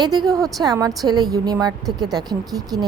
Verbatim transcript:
এদিকে হচ্ছে আমার ছেলে ইউনিমার্ট থেকে দেখেন কি কিনে